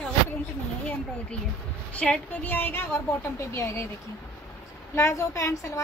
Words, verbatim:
Print नहीं है, ये एम्ब्रॉयडरी है। शर्ट पे भी आएगा और बॉटम पे भी आएगा। ये देखिए प्लाजो पैंट सलवार